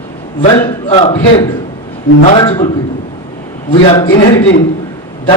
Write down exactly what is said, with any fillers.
well uh, behaved, knowledgeable people. We are inheriting